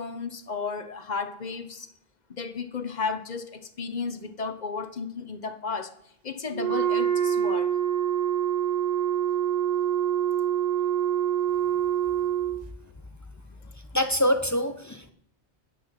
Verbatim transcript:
sounds or heart waves that we could have just experienced without overthinking in the past. It's a double edged sword. That's so true.